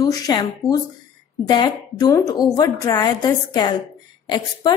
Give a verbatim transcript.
use shampoos that don't over dry the scalp. Experts